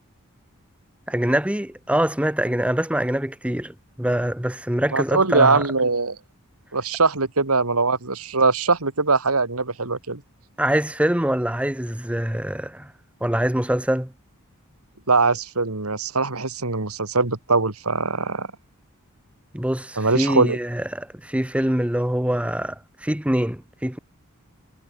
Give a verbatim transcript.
اجنبي، اه سمعت اجنبي، انا بسمع اجنبي كتير ب... بس ما مركز تقول لي اكتر يا ع- عم، رشح لي كده، ما لو مؤاخذة، رشح لي كده حاجة أجنبي حلوة كده. عايز فيلم ولا عايز آه، ولا عايز مسلسل؟ لا، عايز فيلم الصراحة، بحس إن المسلسلات بتطول ف بص، في فماليش خلق. آه، في فيلم اللي هو في اتنين في اتنين